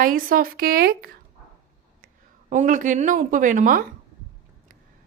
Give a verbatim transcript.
slice of cake. உங்களுக்கு இன்னும் உப்பு வேணுமா?